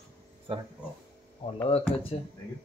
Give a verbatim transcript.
ഉള്ളതൊക്കെ വെച്ച്